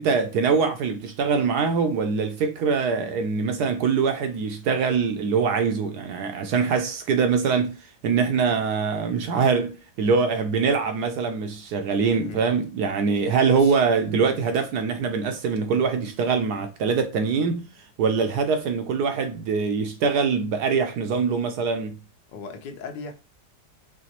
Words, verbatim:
انت تنوع في اللي بتشتغل معاهم، ولا الفكرة ان مثلا كل واحد يشتغل اللي هو عايزه؟ يعني عشان حاسس كده مثلا ان احنا مش عارف اللي هو بنلعب مثلا مش شغالين، فاهم يعني؟ هل هو دلوقتي هدفنا ان احنا بنقسم ان كل واحد يشتغل مع الثلاثة التانيين، ولا الهدف ان كل واحد يشتغل بأريح نظام له مثلا؟ هو اكيد اريح